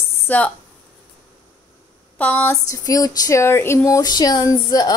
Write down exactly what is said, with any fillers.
past, future, emotions, uh,